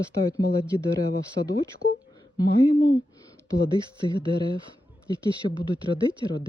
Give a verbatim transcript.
Ставить молоді дерева в садочку, маємо плоди з цих дерев, які ще будуть родити і родити.